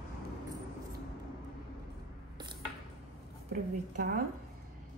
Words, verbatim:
Aproveitar